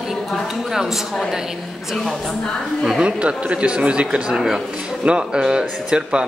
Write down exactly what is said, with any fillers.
in kultura vzhoda in zahoda. Uh-huh, to tretje se mi zdi kar zanimivo. No, uh, sicer pa